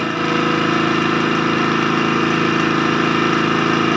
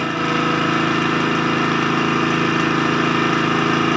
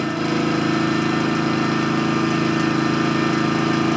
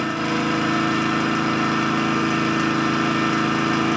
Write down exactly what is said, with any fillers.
(no speech)